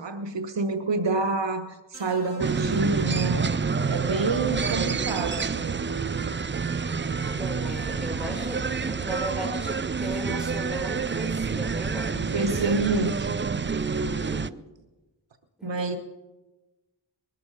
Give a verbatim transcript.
sabe? Fico sem me cuidar, saio da rotina. É bem complicado. Eu imagino. Na verdade, tipo, teu emocional influencia, né? Influencia muito. Mas